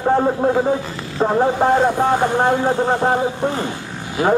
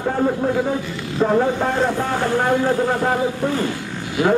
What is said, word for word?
Salut mereka ni, kalau tak rasa kenal nak kena salut tu.